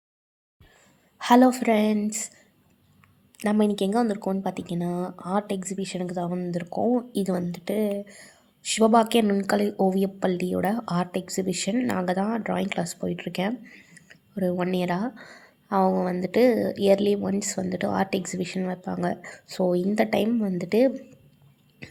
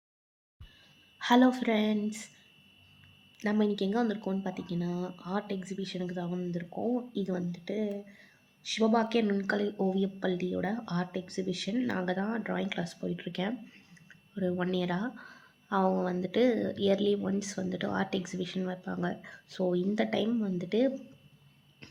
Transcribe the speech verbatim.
Hello friends. நம்ம இன்றைக்கி எங்கே வந்திருக்கோம்னு பார்த்திங்கன்னா, ஆர்ட் எக்ஸிபிஷனுக்கு தான் வந்திருக்கோம். இது வந்துட்டு சிவபாக்கிய நுண்கலை ஓவியப் பள்ளியோட ஆர்ட் எக்ஸிபிஷன். நாங்கள் தான் ட்ராயிங் கிளாஸ் போயிட்டுருக்கேன் ஒரு ஒன் இயராக. அவங்க வந்துட்டு இயர்லி ஒன்ஸ் வந்துட்டு ஆர்ட் எக்ஸிபிஷன் வைப்பாங்க. ஸோ இந்த டைம் வந்துட்டு